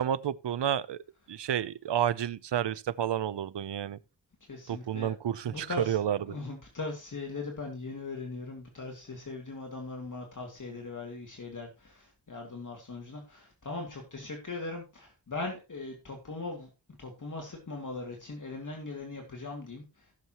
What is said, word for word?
Ama topuğuna şey acil serviste falan olurdun yani. Kesinlikle Topuğundan ya. kurşun Bu tarz çıkarıyorlardı. bu tarz şeyleri ben yeni öğreniyorum. Bu tarz se- sevdiğim adamların bana tavsiyeleri verdiği şeyler, yardımlar sonucunda. Tamam, çok teşekkür ederim. Ben e, topuma topuma sıkmamaları için elimden geleni yapacağım diyeyim.